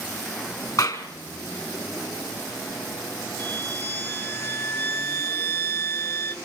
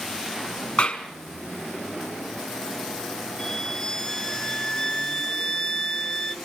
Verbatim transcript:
(no speech)